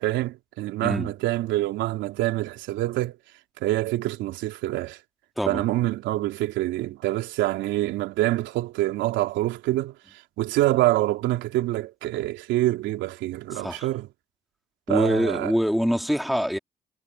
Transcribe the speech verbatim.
فاهم؟ يعني مهما امم تعمل ومهما تعمل حساباتك، فهي فكرة نصيب في الآخر. فأنا طبعا. مؤمن أوي بالفكرة دي. أنت بس يعني إيه، مبدئيا بتحط نقط على الحروف كده، وتسيبها بقى. لو ربنا كاتب لك خير بيبقى خير، لو صح. شر ف و... و... ونصيحة